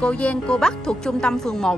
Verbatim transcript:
Cô Giang, cô Bắc thuộc trung tâm phường một.